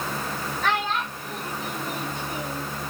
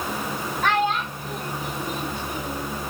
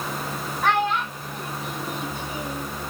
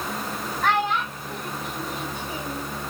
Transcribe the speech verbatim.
I actually